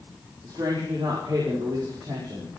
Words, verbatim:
The stranger did not pay them the least attention.